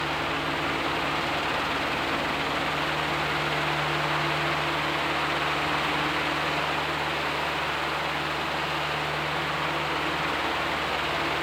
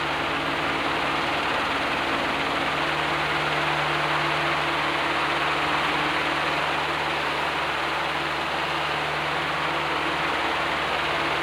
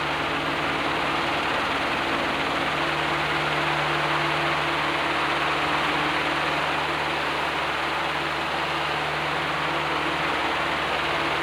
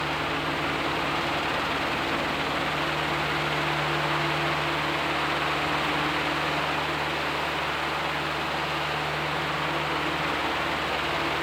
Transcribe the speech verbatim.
(no speech)